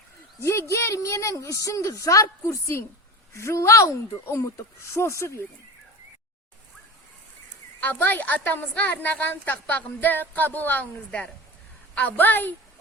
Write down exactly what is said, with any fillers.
Егер менің ішімді жарып көрсең, жылауыңды ұмытып шошып едім. Абай атамызға арнаған тақпағымды қабыл алыңыздар. Абай